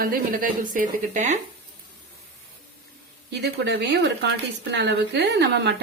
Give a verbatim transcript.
வந்து மிளகாய் தூள் சேர்த்துக்கிட்டேன். இது கூடவே ஒரு கால் டீஸ்பூன் அளவுக்கு நம்ம மட்டன்